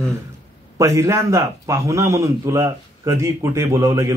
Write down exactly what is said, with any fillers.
पहिल्यांदा पाहुणा म्हणून तुला कधी कुठे बोलावलं गेलं?